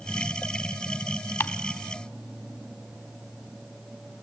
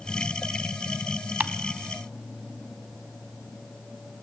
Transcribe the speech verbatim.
(no speech)